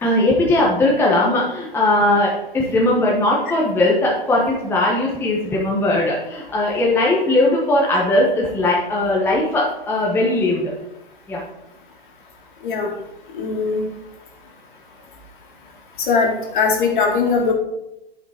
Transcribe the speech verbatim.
uh, A P J Abdul Kalam uh, is remembered not for wealth, for his values he is remembered. Uh, a life lived for others is li- uh, life uh, well lived. Yeah. Yeah. Mm. So as we talking about